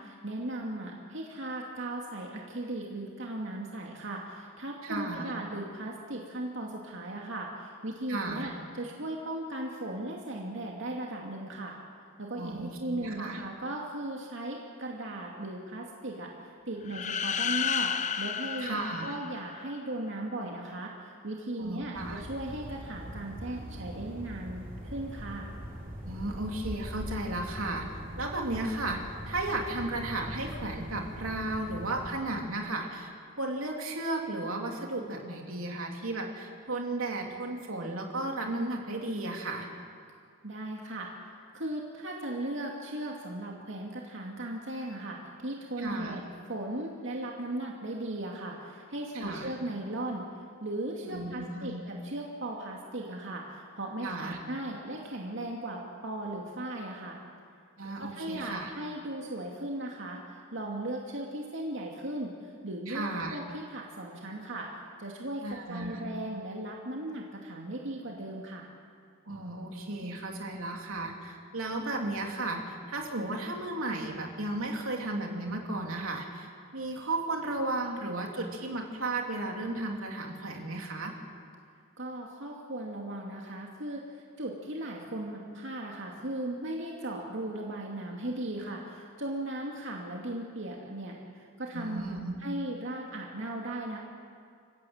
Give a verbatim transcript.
แนะนำอะให้ทากาวใสอะคริลิกหรือกาวน้ำใสค่ะทับคบน่กระะ ดาษหรือพลาสติกขั้นตอนสุดท้ายอะค่ะวิธีค่ะเนี้ยจะช่วยป้องกันฝนและแสงแดดได้ระดับหนึ่งค่ะแล้วก็อ๋ออีกวิโอเคธีหนึ่งนะคะค่ะก็คือใช้กระดาษหรือพลาสติกอะติดในเฉพาะด้านนอกและพยายามก็ค่ะอย่าให้โดนน้ำบ่อยนะคะวิธีอ๋อเนี้ยจะค่ะช่วยให้กระถางกลางแจ้งใช้ได้นานขึ้นค่ะ อ๋อโอเคเข้าใจแล้วค่ะแล้วแบบเนี้ยค่ะถ้าอยากทำกระถางให้แขวนกับราวหรือว่าผนังอะค่ะควรเลือกเชือกหรือว่าวัสดุแบบไหนดีอะคะที่แบบทนแดดทนฝนแล้วก็รับน้ำหนักได้ดีอะค่ะได้ค่ะ คือถ้าจะเลือกเชือกสำหรับแขวนกระถางกลางแจ้งอะค่ะที่ทนแดดค่ะฝนและรับน้ำหนักได้ดีอะค่ะให้ใช้ค่ะเชือกไนลอนหรือเชือือกพลาสติกแบบมเชือกปอพลาสติกอะค่ะเพราะไม่ขาดค่ะง่ายและแข็งแรงกว่าปอหรือฝ้ายอะค่ะอาโอเคก็ถ้าอยากค่ะให้ดูสวยขึ้นนะคะลองเลือกเชือกที่เส้นใหญ่ขึ้นหรือคเลือกเชือก่ะที่ถักสองชั้นค่ะจะช่วยกระจายอาแรงและรับน้ำหนักกระถางได้ดีกว่าเดิมค่ะ อ๋อโอเคเข้าใจแล้วค่ะแล้วแบบเนี้ยค่ะถ้าสมมุติว่าถ้ามือใหม่แบบยังไม่เคยทำแบบนี้มาก่อนน่ะค่ะมีข้อควรระวังหรือว่าจุดที่มักพลาดเวลาเริ่มทำกระถางแขวนไหมคะก็ข้อควรระวังนะคะคือจุดที่หลายคนมักพลาดอะค่ะคือไม่ได้เจาะรูระบายน้ำให้ดีค่ะจนน้ำขังแล้วดินเปียกเนี่ยก็ทอืำให้มรากอาจเน่าได้นะ